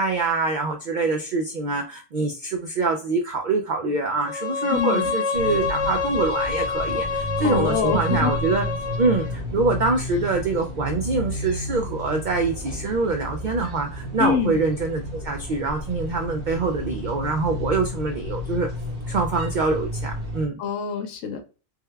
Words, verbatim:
呀，然后之类的事情啊，你是不是要自己考虑考虑啊？是不是或者是去哪怕冻个卵也可以。这种的情况下，我觉得，嗯，如果当时的这个环境是适合在一起深入的聊天的话，那我会认真的听下去，然后听听他们背后的理由，然后我有什么理由，就是双方交流一下。嗯。哦，是的。